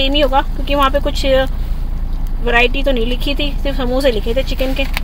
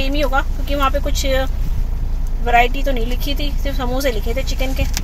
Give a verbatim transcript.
नहीं होगा क्योंकि वहाँ पे कुछ वैरायटी तो नहीं लिखी थी, सिर्फ समोसे लिखे थे चिकन के।